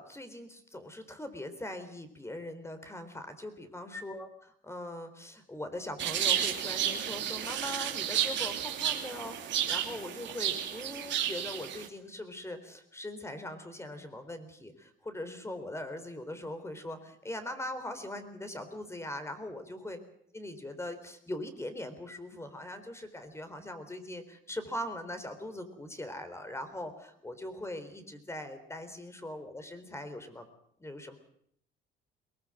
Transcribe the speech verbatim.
最近总是特别在意别人的看法，就比方说，嗯，我的小朋友会突然间说说妈妈，你的胳膊胖胖的哦，然后我就会嗯觉得我最近是不是身材上出现了什么问题，或者是说我的儿子有的时候会说，哎呀妈妈，我好喜欢你的小肚子呀，然后我就会心里觉得有一点点不舒服，好像就是感觉好像我最近吃胖了，那小肚子鼓起来了，然后我就会一直在担心说我的身材有什么有什么